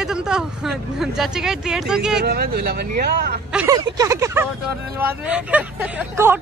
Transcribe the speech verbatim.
तुम तो जच गए डेढ़ सौ की। मैं दूल्हा बन गया। क्या क्या कोट